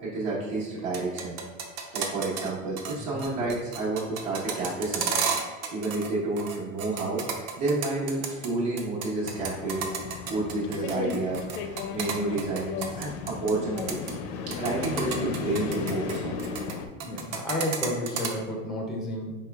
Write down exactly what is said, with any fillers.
it is at least a direction. Like for example, if someone writes, I want to start a cafe someday, even if they don't know how, their mind will slowly notices cafes, food business ideas, menu designs, and opportunities. Writing helps the brain to focus on. Yeah, I like what you said about noticing